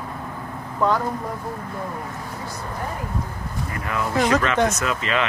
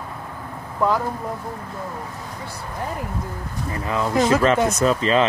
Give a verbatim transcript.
Bottom level low. You're sweating, dude. I know. We hey, should wrap this up. Yeah.